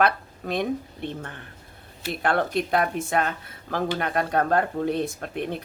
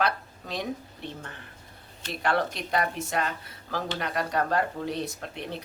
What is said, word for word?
empat min lima. Jadi kalau kita bisa menggunakan gambar boleh seperti ini.